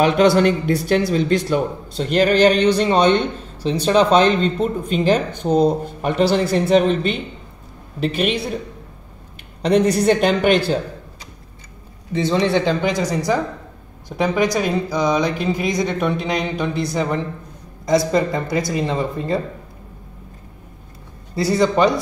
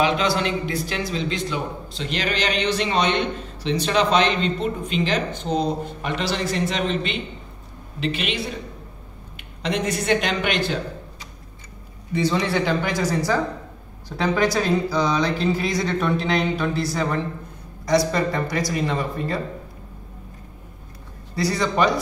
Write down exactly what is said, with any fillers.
ultrasonic distance will be slowed. So here we are using oil. So instead of oil we put finger. So ultrasonic sensor will be decreased. And then this is a temperature. This one is a temperature sensor. So temperature in, uh, like increased at twenty-nine, twenty-seven as per temperature in our finger. This is a pulse.